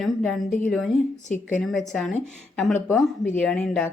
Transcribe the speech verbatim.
രണ്ട് കിലോന് ചിക്കനും വെച്ചാണ് നമ്മളിപ്പോൾ ബിരിയാണി ഉണ്ടാക്കുക.